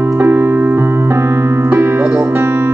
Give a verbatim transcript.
Vado.